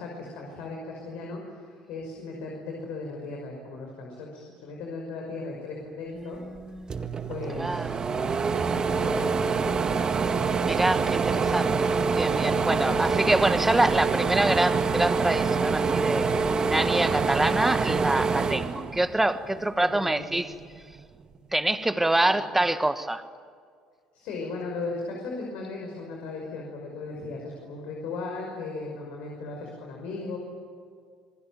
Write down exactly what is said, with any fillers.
que es calzar en castellano, que es meter dentro de la tierra, como los cansones. Se meten dentro de la tierra y crecen dentro. Pues... Ah. Mirá, qué interesante. Bien, bien. Bueno, así que bueno, ya la, la primera gran, gran tradición así de nania catalana la, la tengo. ¿Qué, otra, ¿Qué otro plato me decís? Tenés que probar tal cosa. Sí, bueno, lo de los cansones más bien es una tradición, lo que tú decías, es como un ritual que normalmente lo haces con amigos.